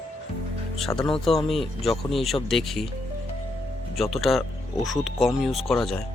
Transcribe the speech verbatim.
সাধারণত আমি যখনই এইসব দেখি, যতটা ওষুধ কম ইউজ করা যায়